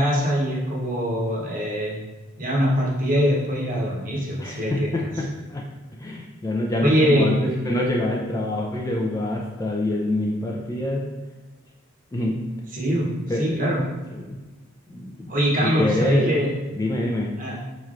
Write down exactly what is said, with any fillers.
casa y es como, eh, ya unas partidas y después ir a dormirse, pues si hay que descansar. Ya no ya no es como Oye, antes que uno llegaba del trabajo y se jugaba hasta diez mil partidas. Ujú. sí, sí, Pe claro. sí. Oye, Si Carlos, ¿sabes quieres, qué? dime, dime. Ah,